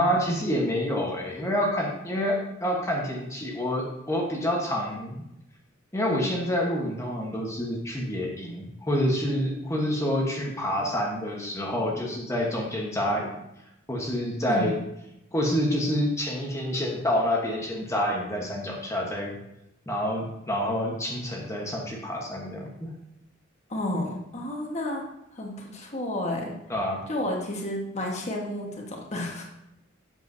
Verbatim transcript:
啊，其实也没有诶，因为要看因为要看天气。我我比较常因为我现在露营通常都是去野营，或者是或者说去爬山的时候，就是在中间扎营，或是在嗯或是就是前一天先到那边先扎营在山脚下，再然后然后清晨再上去爬山这样子。哦哦，那很不错哎，对啊，就我其实蛮羡慕这种的。